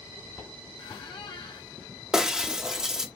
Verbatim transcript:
(no speech)